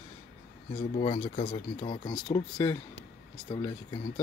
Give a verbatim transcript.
Не забываем заказывать металлоконструкции. Оставляйте комментарии.